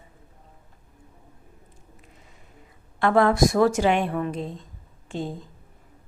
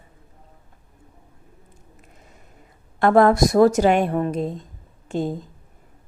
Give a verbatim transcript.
अब आप सोच रहे होंगे कि